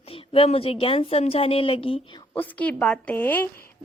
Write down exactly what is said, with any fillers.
वह मुझे ज्ञान समझाने लगी। उसकी बातें